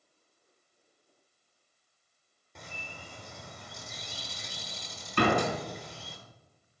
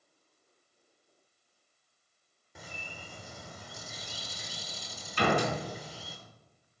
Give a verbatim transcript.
(no speech)